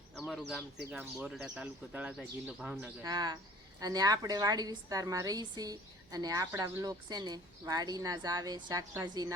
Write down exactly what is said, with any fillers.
અમારું ગામ છે ગામ બોરડા, તાલુકો તળાજા, જિલ્લો ભાવનગર. હા, અને આપણે વાડી વિસ્તારમાં રહી છીએ અને આપણા બ્લોગ છે ને વાડીના જ આવે, શાકભાજીના